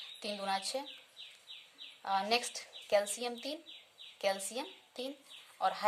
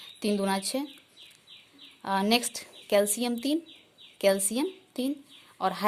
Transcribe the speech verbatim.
तीन दूना छः। नेक्स्ट कैल्शियम तीन, कैल्शियम तीन और